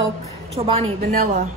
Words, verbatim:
milk, Chobani, vanilla.